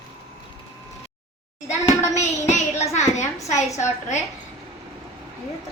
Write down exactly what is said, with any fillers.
ഇതാണ് നമ്മുടെ മെയിൻ ആയിട്ടുള്ള സാധനം, സൈസ് സോർട്ടർ.